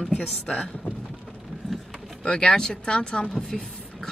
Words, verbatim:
kesti. Böyle gerçekten tam hafif